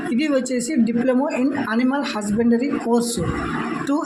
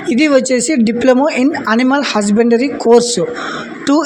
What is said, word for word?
ఇది వచ్చేసి diploma in animal husbandry course. Two